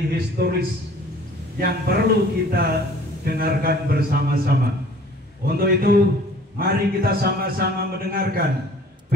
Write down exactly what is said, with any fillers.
historis yang perlu kita dengarkan bersama-sama. Untuk itu, mari kita sama-sama mendengarkan